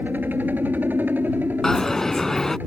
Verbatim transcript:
(no speech)